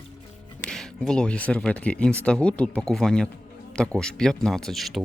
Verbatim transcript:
Вологі серветки Instagood, тут пакування також п'ятнадцять штук.